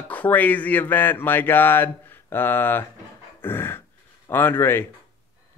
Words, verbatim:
crazy event, my God. Uh, Andre,